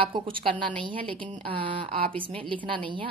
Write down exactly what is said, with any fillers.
आपको कुछ करना नहीं है, लेकिन आप इसमें लिखना नहीं है।